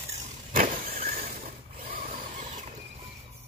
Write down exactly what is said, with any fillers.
(no speech)